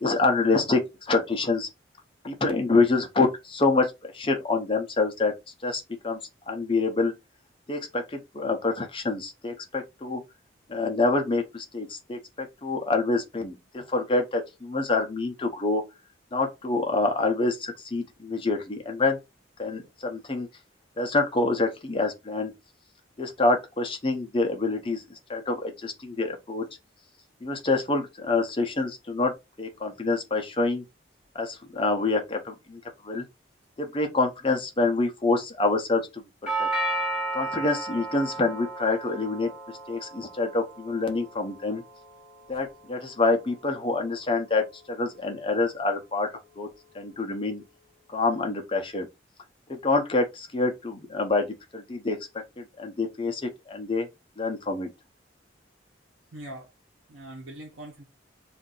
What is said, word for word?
is unrealistic expectations. People, individuals put so much pressure on themselves that stress becomes unbearable. They expected uh, perfections. They expect to uh, never make mistakes. They expect to always win. They forget that humans are meant to grow, not to uh, always succeed immediately. And when then something does not go exactly as planned, they start questioning their abilities instead of adjusting their approach. You know, stressful uh, situations do not break confidence by showing us uh, we are capa- incapable. They break confidence when we force ourselves to be perfect. Confidence weakens when we try to eliminate mistakes instead of you know, learning from them. That that is why people who understand that struggles and errors are a part of growth tend to remain calm under pressure. They don't get scared to, uh, by difficulty. They expect it and they face it and they learn from it. Yeah, and building confidence.